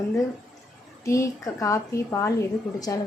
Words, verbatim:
வந்து tea coffee பால் எது குடித்தாலும்